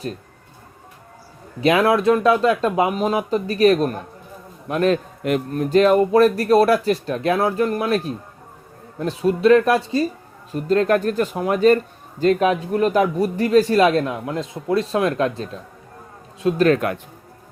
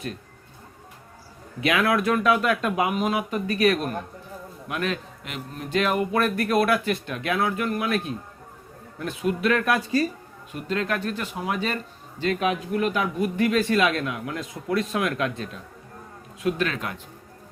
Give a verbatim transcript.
জ্ঞান অর্জনটাও তো একটা ব্রাহ্মণত্বের দিকে এগোনো, মানে যে উপরের দিকে ওঠার চেষ্টা। জ্ঞান অর্জন মানে কি, মানে শূদ্রের কাজ কি, শূদ্রের কাজ হচ্ছে সমাজের যে কাজগুলো তার বুদ্ধি বেশি লাগে না, মানে পরিশ্রমের কাজ, যেটা শূদ্রের কাজ।